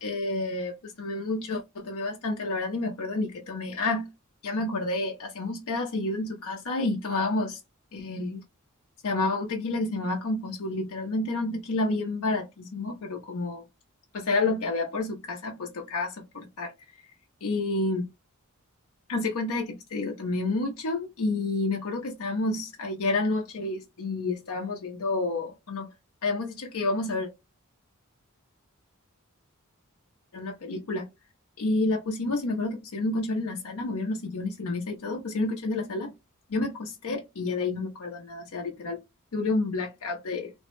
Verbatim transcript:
eh, pues tomé mucho, tomé bastante, la verdad ni me acuerdo ni qué tomé. Ah, ya me acordé, hacíamos pedas seguido en su casa y tomábamos el, se llamaba un tequila que se llamaba Composul, literalmente era un tequila bien baratísimo, pero como pues era lo que había por su casa, pues tocaba soportar. Y hace cuenta de que, pues te digo, tomé mucho y me acuerdo que estábamos, ah, ya era noche y, y estábamos viendo, o no, habíamos dicho que íbamos a ver una película y la pusimos y me acuerdo que pusieron un colchón en la sala, movieron los sillones y la mesa y todo, pusieron el colchón de la sala, yo me acosté y ya de ahí no me acuerdo nada, o sea, literal, tuve un blackout de